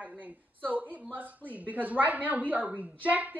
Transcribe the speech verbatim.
lightning, so it must flee, because right now we are rejecting